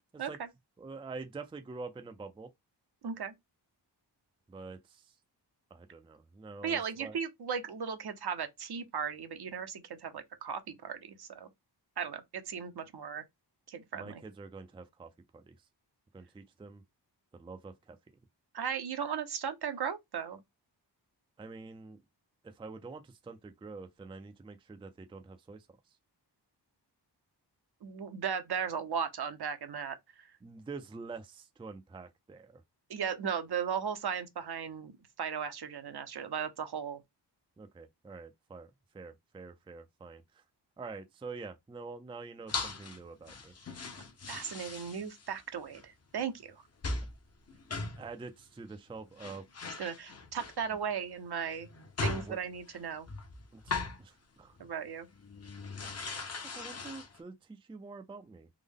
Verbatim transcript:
It's okay. like I definitely grew up in a bubble. Okay. But I don't know. No. But yeah, like you like... see like little kids have a tea party, but you never see kids have like a coffee party. So I don't know. It seems much more kid friendly. My kids are going to have coffee parties. I'm going to teach them the love of caffeine. I you don't want to stunt their growth though. I mean, if I would don't want to stunt their growth, then I need to make sure that they don't have soy sauce. That there's a lot to unpack in that. There's less to unpack there. Yeah, no, the, the whole science behind phytoestrogen and estrogen, that's a whole... Okay, all right, fair, fair, fair, fair, fine. All right, so yeah, no, now you know something new about me. Fascinating new factoid. Thank you. Add it to the shelf of... I'm just going to tuck that away in my things what? that I need to know about you. Okay, to teach you more about me.